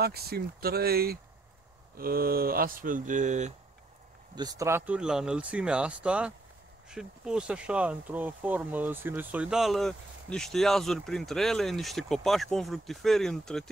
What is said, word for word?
maxim trei uh, astfel de, de straturi la înălțimea asta și pus așa într-o formă sinusoidală, niște iazuri printre ele, niște copaci, pom fructiferi între timp.